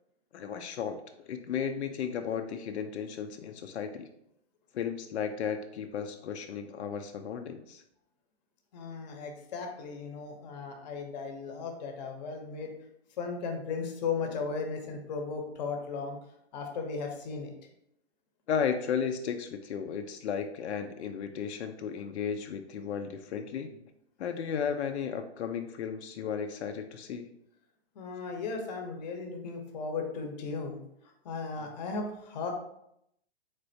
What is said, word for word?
I was shocked. It made me think about the hidden tensions in society. Films like that keep us questioning our surroundings. Uh, exactly, you know, uh, and I love that a well-made film can bring so much awareness and provoke thought long after we have seen it. Yeah, it really sticks with you. It's like an invitation to engage with the world differently. Uh, do you have any upcoming films you are excited to see? Uh, yes, I'm really looking forward to Dune. Uh, I have heard